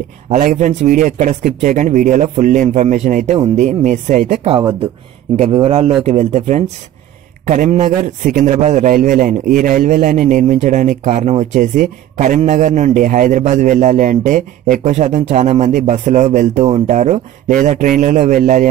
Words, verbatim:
అలాగే friends video ఎక్కడ skip చేయకండి, వీడియోలో ఫుల్ ఇన్ఫర్మేషన్ అయితే ఉంది, మిస్ అయితే కావద్దు. ఇంకా వివరాల్లోకి వెళ్తే friends, Karimnagar Secunderabad railway line, ఈ రైల్వే లైన్ నిర్మించడానికి కారణం వచ్చేసి కరీంనగర్ నుండి హైదరాబాద్ వెళ్ళాలి అంటే ఎక్కువ శాతం చాలా మంది బస్సులో వెళ్తూ ఉంటారు, లేదా ట్రైన్లలో వెళ్ళాలి